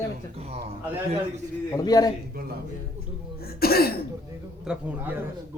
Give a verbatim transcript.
ਹੁਣ ਵੀ ਆ ਰਿਹਾ ਤੇਰਾ ਫੋਨ ਕੀ ਆ ਰਿਹਾ